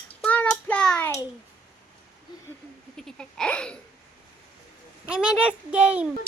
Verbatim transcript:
Butterfly. I made this game.